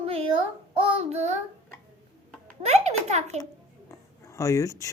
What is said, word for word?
oluyor. Oldu. Böyle mi takayım? Hayır.